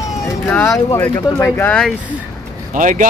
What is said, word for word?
Hey vlog, welcome to my guys. Hi guys.